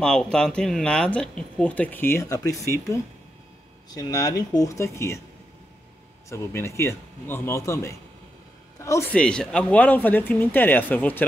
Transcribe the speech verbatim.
Mal, tá? Não tem nada em curto aqui, a princípio. Sem nada em curto aqui. Essa bobina aqui, normal também. Ou seja, agora eu vou fazer o que me interessa. Eu vou tirar